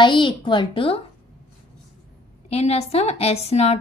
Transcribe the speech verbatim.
y equal to ఏం రాస్తాం yes not